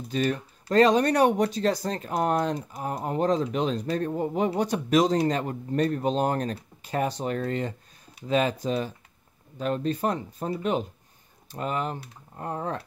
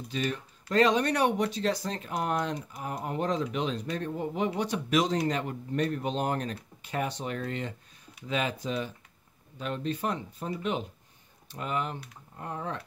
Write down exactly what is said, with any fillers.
do. But yeah, let me know what you guys think on uh, on what other buildings. Maybe what, what what's a building that would maybe belong in a castle area that uh, that would be fun fun to build. Um, all right.